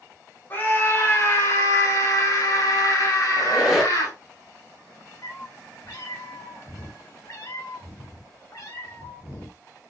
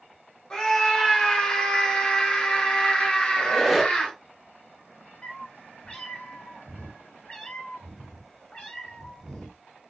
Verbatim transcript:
(no speech)